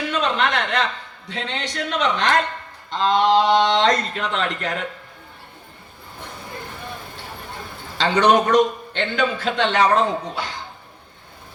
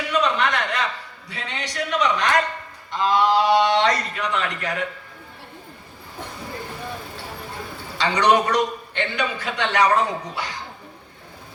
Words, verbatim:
എന്ന് പറഞ്ഞാൽ ആരാ? ധനേശ് എന്ന് പറഞ്ഞാൽ ആയിരിക്കണ താടിക്കാരൻ. അങ്ങോട്ട് നോക്കണു, എന്റെ മുഖത്തല്ല അവിടെ നോക്കൂ.